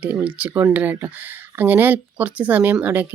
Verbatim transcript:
വിളിച്ച് കൊണ്ടുവരാം കേട്ടോ. അങ്ങനെ കുറച്ച് സമയം അവിടെയൊക്കെ